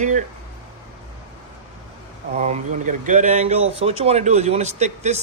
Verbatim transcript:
here. Um, you want to get a good angle. So what you want to do is you want to stick this